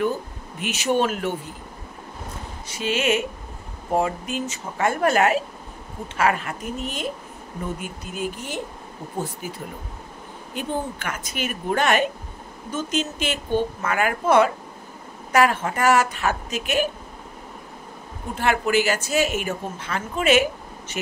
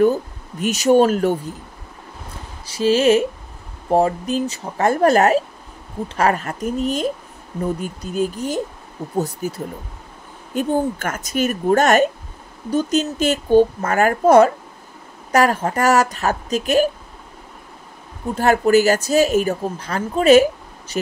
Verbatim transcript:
ভীষণ লোভী। সে পরদিন সকালবেলায় কুঠার হাতে নিয়ে নদীর তীরে গিয়ে উপস্থিত হলো এবং গাছের গোড়ায় দু তিনটে কোপ মারার পর তার হঠাৎ হাত থেকে কুঠার পড়ে গেছে এইরকম ভান করে